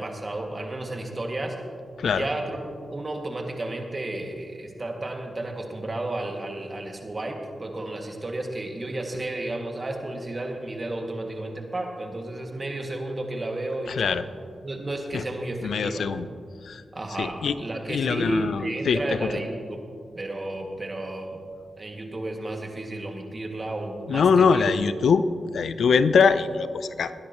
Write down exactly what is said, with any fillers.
pasado, al menos en historias, Claro. ya uno automáticamente está tan, tan acostumbrado al, al, al swipe pues, con las historias que yo ya sé, digamos, ah, es publicidad, mi dedo automáticamente ¡pap! Entonces es medio segundo que la veo y Claro. no, no es que sea muy efectiva. Medio segundo. Sí, Ajá, y, la que y lo sí que... Sí, entra te es la escucho. de YouTube, pero, pero en YouTube es más difícil omitirla o más No, no, la de tedioso. YouTube, la de YouTube entra y no la puedes sacar.